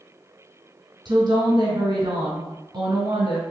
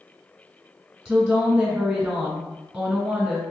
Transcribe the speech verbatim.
Till dawn they hurried on, Onawandah,